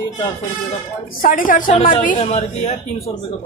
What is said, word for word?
चार सौ रुपये का, साढ़े चार सौ एम आर पी है, तीन सौ रुपये का।